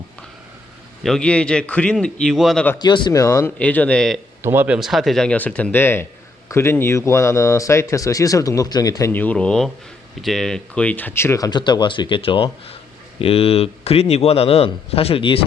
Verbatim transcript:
여기에 이제 그린 이구아나가 끼었으면 예전에 도마뱀 사 대장이었을 텐데, 그린 이구아나는 사이트에서 시설 등록증이 된 이후로 이제 거의 자취를 감췄다고 할 수 있겠죠. 그 그린 이구아나는 사실 이